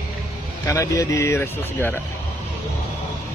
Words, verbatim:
karena dia di Resto Segara.